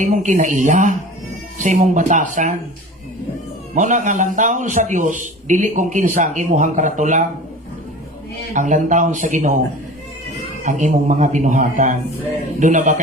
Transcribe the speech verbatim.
imong kinaiya sa imong batasan. Mao na nga lantawon sa Dios dili kung kinsa ang imuhang karatula. Ang lantawon sa Ginoo ang imong mga binuhatan. Doon na ba